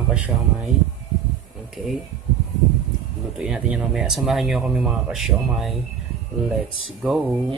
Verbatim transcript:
Ka-siomay. Okay. Lutuin natin yan mamaya. Samahan nyo kami mga ka-siomay. Let's go!